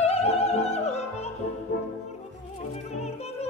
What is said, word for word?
(no speech)